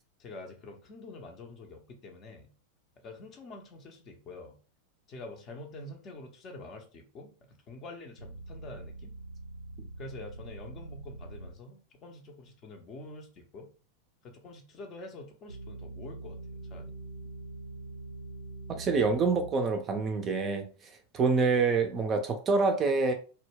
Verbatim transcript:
제가 아직 그런 큰돈을 만져본 적이 없기 때문에 약간 흥청망청 쓸 수도 있고요. 제가 뭐 잘못된 선택으로 투자를 망할 수도 있고 약간 돈 관리를 잘 못한다는 느낌? 그래서 야 저는 연금 복권 받으면서 조금씩 조금씩 돈을 모을 수도 있고요. 그래서 조금씩 투자도 해서 조금씩 돈을 더 모을 것 같아요. 차라리. 확실히 연금 복권으로 받는 게 돈을 뭔가 적절하게